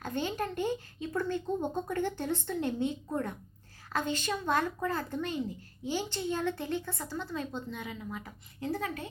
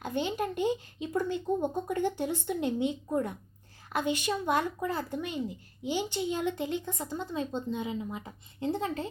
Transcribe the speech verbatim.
అవేంటంటే ఇప్పుడు మీకు ఒక్కొక్కటిగా తెలుస్తున్నాయి. మీకు కూడా ఆ విషయం వాళ్ళకు కూడా అర్థమైంది. ఏం చెయ్యాలో తెలియక సతమతం అయిపోతున్నారన్నమాట. ఎందుకంటే